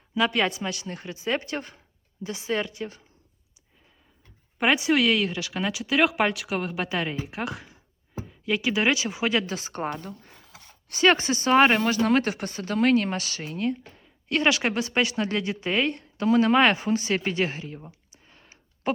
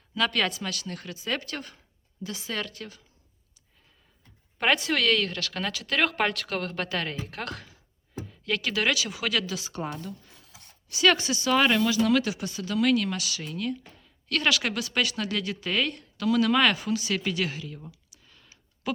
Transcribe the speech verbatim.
на п'ять смачних рецептів, десертів. Працює іграшка на чотирьох пальчикових батарейках, які, до речі, входять до складу. Всі аксесуари можна мити в посудомийній машині. Іграшка безпечна для дітей, тому немає функції підігріву.